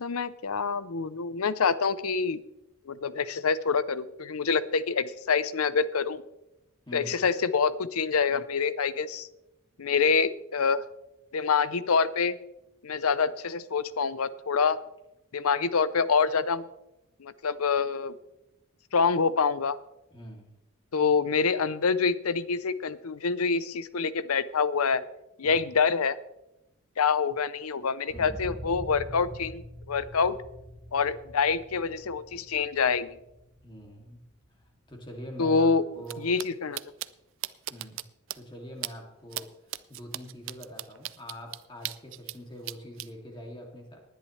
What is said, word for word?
तो मैं क्या बोलूँ? मैं चाहता हूँ कि मतलब एक्सरसाइज़ थोड़ा करूँ क्योंकि मुझे लगता है कि एक्सरसाइज़ मैं अगर करूँ, तो हुँ। एक्सरसाइज़ से बहुत कुछ चेंज आएगा मेरे आई गेस मेरे अ, दिमागी तौर पे मैं ज़्यादा अच्छे से सोच पाऊँगा, थोड़ा दिमागी तौर पे और ज़्यादा मतलब स्ट्रॉन्ग हो पाऊँगा। हुँ। तो मेरे अंदर जो एक तरीके से कन्फ्यूज़न जो इस चीज़ को लेके बैठा हुआ है या एक हुँ। डर है, क्या होगा, नहीं होगा, मेरे ख़्याल से वो वर्कआउट चेंज वर्कआउट और डाइट के वज़ह से वो चीज़ चेंज आएगी। हुँ। तो चलिए मैं आपको तो ये चीज़ करना चाहता हुँ, तो चलिए मैं आपको दो तीन चीज़ें बताता हूँ। आप आज के सेशन से वो चीज़ लेके जाइए अपने साथ।